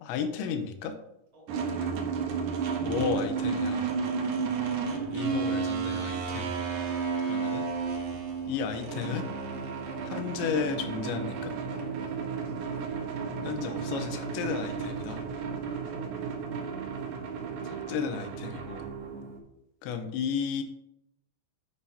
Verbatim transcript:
아이템입니까? 오, 아이템이야. 리그 오브 레전드의 아이템. 그러면 이 아이템은 현재 존재합니까? 현재 없어서 삭제된 아이템이다. 삭제된 아이템이고, 그럼 이